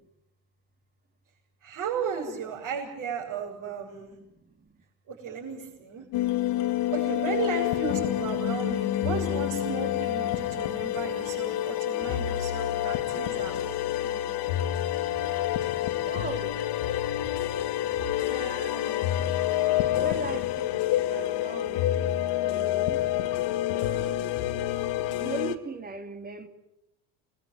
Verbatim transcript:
How was your idea of um okay, let me see. Okay, when life feels overwhelming, what's one small thing you do to remember yourself or to remind yourself that things are okay? The only thing I remember